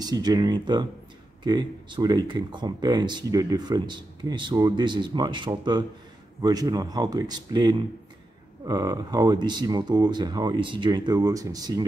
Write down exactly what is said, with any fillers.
C generator, okay, so that you can compare and see the difference. Okay, so this is much shorter version on how to explain uh, how a D C motor works and how A C generator works and seeing